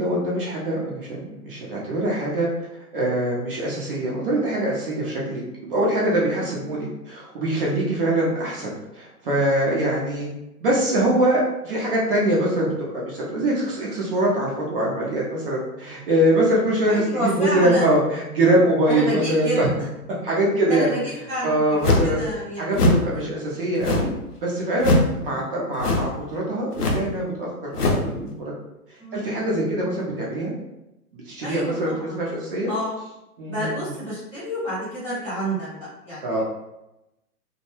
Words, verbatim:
دوًا ده مش حاجة مش مش هنعتبرها حاجة آآ مش أساسية، نعتبر دي حاجة أساسية في شكلِك. أول حاجة ده بيحسّن مودِك وبيخلّيكِ فعلًا أحسن. فيعني بس هو في حاجات تانية مثلًا بتبقى مش ثابتة، زي إكسكس إكسسوارات على الفاضي وعلى المليان مثلًا، آآ مثلًا كل شوية الناس أيوه تجيب مثلًا فعلًا، آه، جيران أنا موبايل باجيب مثلًا كده، حاجات كده أنا يعني. باجيب فعلًا آه، حاجات مثلًا كده حاجات يعني بتبقى مش أساسية أوي، بس فعلًا مع ت مع مع كترتها بتلاقي إنها بتأثّر فيها في المرتب. هل في إمم، حاجة زي كده مثلًا بتعمليها؟ بتشتريها أيوه مثلًا أنتِ مثلًا طبعًا، مش أساسية؟ آه، ب إمم، بُص باشتري وبعد كده أرجع أندم بقى، يعني آه،